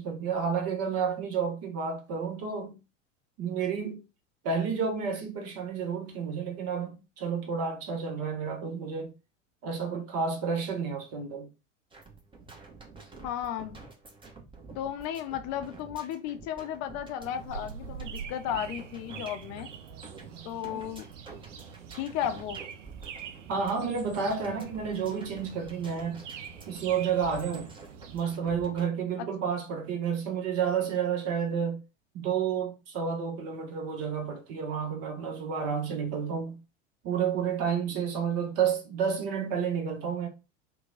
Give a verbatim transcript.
कर दिया। हालाँकि अगर मैं अपनी जॉब की बात करूँ तो मेरी पहली जॉब में ऐसी परेशानी ज़रूर थी मुझे, लेकिन अब चलो थोड़ा अच्छा चल रहा है मेरा, तो मुझे ऐसा कोई ख़ास प्रेशर नहीं है उसके अंदर। हाँ, तो नहीं मतलब तुम अभी पीछे मुझे पता चला था कि तुम्हें दिक्कत आ रही थी जॉब में, तो ठीक है अब वो। हाँ, हाँ, मैंने बताया तो है ना कि मैंने जॉब ही चेंज कर दी, मैं किसी और जगह आ गया हूँ। मस्त भाई, वो घर के बिल्कुल अच्छा। पास पड़ती है, घर से मुझे ज़्यादा से ज़्यादा शायद दो सवा दो किलोमीटर वो जगह पड़ती है। वहाँ पे मैं अपना सुबह आराम से निकलता हूँ, पूरे पूरे टाइम से समझ लो दस दस मिनट पहले निकलता हूँ मैं।